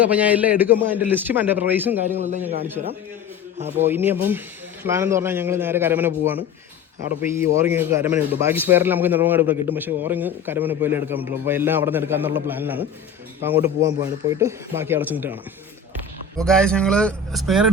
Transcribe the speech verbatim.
അപ്പോൾ ഞാൻ എല്ലാം എടുക്കുമ്പോൾ അതിൻ്റെ ലിസ്റ്റും അതിൻ്റെ പ്രൈസും കാര്യങ്ങളെല്ലാം ഞാൻ കാണിച്ചു തരാം. അപ്പോൾ ഇനിയപ്പം പ്ലാൻ എന്ന് പറഞ്ഞാൽ ഞങ്ങൾ നേരെ കരമന പോവുകയാണ്. അവിടെ പോയി ഈ ഓറിങ് കരമന കിട്ടും. ബാക്കി സ്പെയറിൽ നമുക്ക് നെടുമങ്ങാട് ഇവിടെ കിട്ടും. പക്ഷേ ഓറിങ് കരമന പോയാലും എടുക്കാൻ പറ്റുള്ളൂ. അപ്പോൾ എല്ലാം അവിടെ നിന്ന് എടുക്കാമെന്നുള്ള പ്ലാനിലാണ്. അപ്പോൾ അങ്ങോട്ട് പോകാൻ പോവാണ്. പോയിട്ട് ബാക്കി അവിടെ ചെന്നിട്ട് കാണാം. അപ്പോൾ ഗായ്സ് ഞങ്ങൾ സ്പെയർ